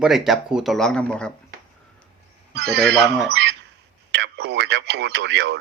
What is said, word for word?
บ่ได้จับคู่ตัวร้องนำบ่ครับตัวใดร้องไว้จับคู่กับจับคู่ตัวเดียว